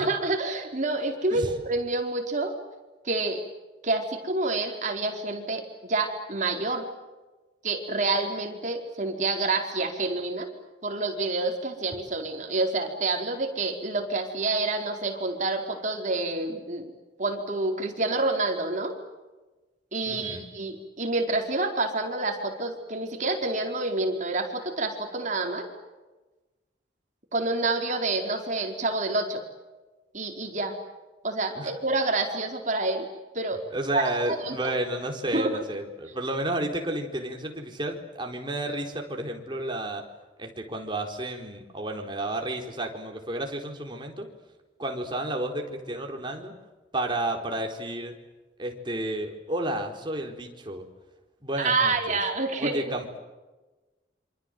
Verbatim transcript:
No, es que me sorprendió mucho que, que así como él, había gente ya mayor que realmente sentía gracia genuina por los videos que hacía mi sobrino. Y o sea, te hablo de que lo que hacía era, no sé, juntar fotos de, pon tu Cristiano Ronaldo, ¿no? Y, y, y mientras iba pasando las fotos, que ni siquiera tenían movimiento, era foto tras foto nada más, con un audio de, no sé, el Chavo del Ocho, y, y ya. O sea, eso era gracioso para él, pero... O sea, bueno, no sé, no sé. Por lo menos ahorita con la inteligencia artificial, a mí me da risa, por ejemplo, la, este, cuando hacen, o bueno, me daba risa, o sea, como que fue gracioso en su momento, cuando usaban la voz de Cristiano Ronaldo para, para decir, este, hola, soy el bicho, buenas ah, noches. Ya, okay. Oye, camp